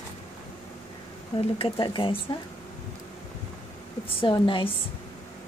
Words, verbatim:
Oh, look at that, guys, huh? It's so nice.